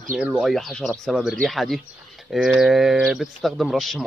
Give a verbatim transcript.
تنقل له اي حشره بسبب الريحه دي. بتستخدم رش